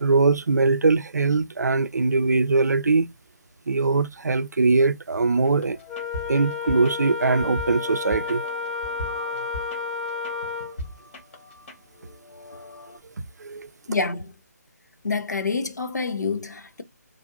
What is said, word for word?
roles, mental health, and individuality. Youth help create a more inclusive and open society. Yeah, the courage of a youth